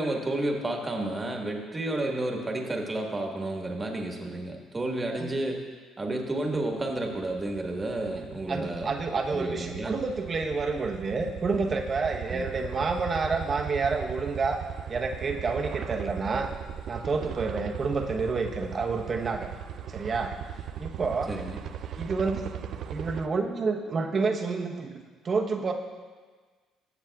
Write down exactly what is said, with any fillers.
நம்ம தோல்விய பார்க்காம, வெற்றியோட இன்னொரு படிக்கற்களா பார்க்கணுங்கிற மாரி நீங்க சொல்றீங்க. தோல்வி அடைஞ்சு அப்படியே துவண்டு உட்கார்ந்துறக்கூடாதுங்கிறத உங்களோட அது அது அது ஒரு இது விஷயம். இல்லைங்களா? குடும்பத்துக்குள்ள இது வரும்பொழுது, குடும்பத்தில இப்ப என்னுடைய மாமனார, மாமியார ஒழுங்கா எனக்கு கவனிக்க தெரியலன்னா, நான் தோத்து போயிடுறேன். என் குடும்பத்த நிர்வகிக்கிறது. அது ஒரு பெண்ணாக. சரியா? இப்போ சரிங்க. இது வந்து என்னுடைய ஒழுங்கு மட்டுமே சொல்லி தோற்று போ